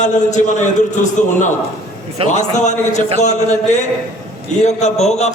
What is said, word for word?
నుంచి మనం ఎదురు చూస్తూ ఉన్నాం. వాస్తవానికి చెప్పుకోవాలంటే ఈ యొక్క భోగ